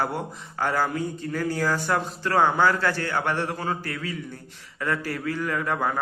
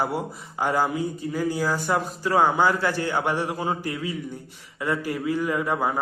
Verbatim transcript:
যাবো। আর আমি কিনে নিয়ে আসা মাত্র আমার কাছে আপাতত কোনো টেবিল নেই, একটা টেবিল একটা বানাবো।